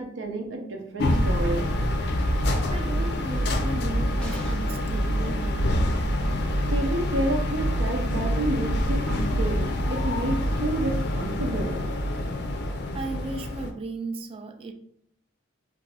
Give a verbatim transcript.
telling a different story. Taking care of yourself doesn't make you unsafe, it makes you responsible. I wish my brain saw it